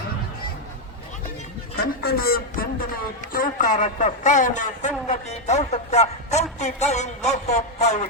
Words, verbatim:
संतुलित संतुलित चौकाराच्या सहाय्याने संगती धावू शकता चौथी टाइम लॉस ऑफ पॉईंट.